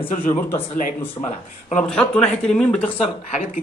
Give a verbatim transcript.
سيرجيو روبرتو اساسا لعيب نص ملعب، فلما بتحطه ناحيه اليمين بتخسر حاجات كتير.